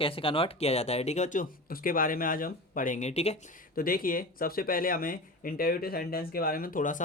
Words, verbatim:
कैसे कन्वर्ट किया जाता है, ठीक है बच्चों, उसके बारे में आज हम पढ़ेंगे। ठीक है, तो देखिए सबसे पहले हमें इंटरोगेटिव सेंटेंस के बारे में थोड़ा सा